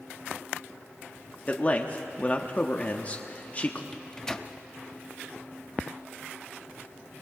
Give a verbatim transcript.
At length, when October ends, she